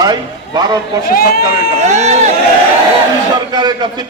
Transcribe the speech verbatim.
ভারতবর্ষ সরকারের কাছে, মোদী সরকারের কাছে